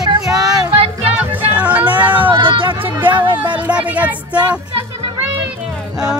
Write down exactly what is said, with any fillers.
Oh no, the duck should go in, but Levy got stuck. Oh